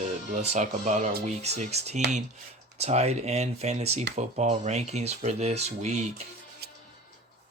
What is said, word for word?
Let's talk about our week sixteen tight end fantasy football rankings for this week.